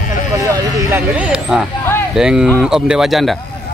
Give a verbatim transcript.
Hilang ini. Ah, deng Om Dewa Janda.